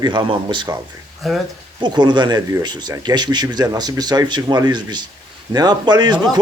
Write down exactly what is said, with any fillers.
Bir hamamımız kaldı. Evet. Bu konuda ne diyorsun sen? Geçmişimize nasıl bir sahip çıkmalıyız biz? Ne yapmalıyız Allah bu konuda?